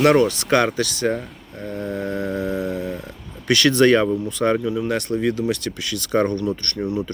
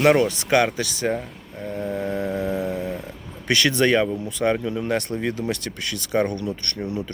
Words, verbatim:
Народ, скартишся, пишіть заяви в мусарню, не внесли відомості, пишіть скаргу внутрішню внутрішню.